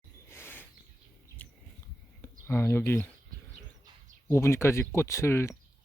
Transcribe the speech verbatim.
아, 여기 오 분지까지 꽃을